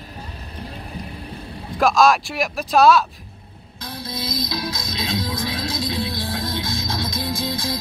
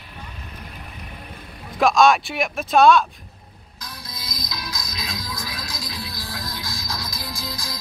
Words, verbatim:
It's got archery up the top.